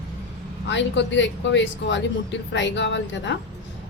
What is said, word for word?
Oil కొద్దిగా ఎక్కువ వేసుకోవాలి, ముట్టిలు ఫ్రై కావాలి కదా.